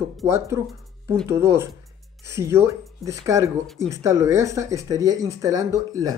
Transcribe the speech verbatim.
cuatro punto dos. Si yo descargo, instalo esta, estaría instalando la